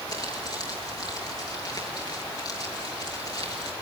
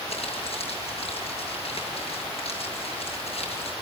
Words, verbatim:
(no speech)